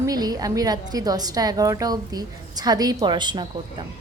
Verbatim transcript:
মিলিয়ে আমি রাত্রি দশটা এগারোটা অবধি ছাদেই পড়াশোনা করতাম।